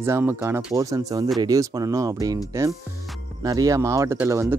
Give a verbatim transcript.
எக்ஸாமுக்கான போர்ஷன்ஸை வந்து ரெடியூஸ் பண்ணணும் அப்படின்ட்டு நிறையா மாவட்டத்தில் வந்து